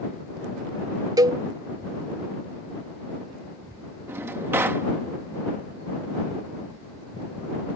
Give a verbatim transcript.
(no speech)